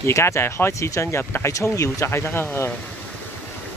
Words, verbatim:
而家就係開始進入大涌要寨啦。